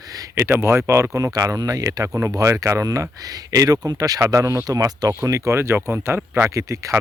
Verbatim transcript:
এটা ভয় পাওয়ার কোনো কারণ নাই, এটা কোনো ভয়ের কারণ না। এই রকমটা সাধারণত মাছ তখনই করে যখন তার প্রাকৃতিক খাদ্য